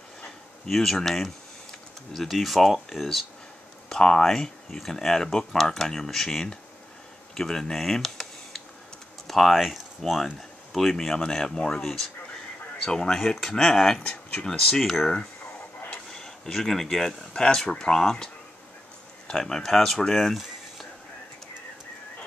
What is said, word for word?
Username is the default is Pi. You can add a bookmark on your machine, give it a name, Pi one. Believe me, I'm going to have more of these. So when I hit connect, what you're going to see here is you're going to get a password prompt. Type my password in.